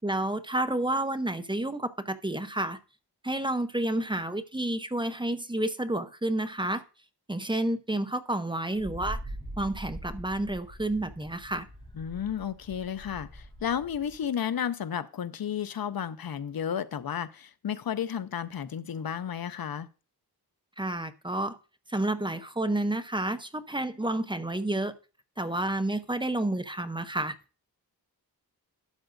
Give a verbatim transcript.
แล้วถ้ารู้ว่าวันไหนจะยุ่งกว่าปกติอะค่ะให้ลองเตรียมหาวิธีช่วยให้ชีวิตสะดวกขึ้นนะคะอย่างเช่นเตรียมเข้ากล่องไว้หรือว่าวางแผนกลับบ้านเร็วขึ้นแบบเนี้ยค่ะ อืมโอเคเลยค่ะแล้วมีวิธีแนะนำสำหรับคนที่ชอบวางแผนเยอะแต่ว่าไม่ค่อยได้ทำตามแผนจริงๆบ้างไหมอะคะค่ะก็สำหรับหลายคนนั้นนะคะชอบแพลนวางแผนไว้เยอะแต่ว่าไม่ค่อยได้ลงมือทำอะค่ะ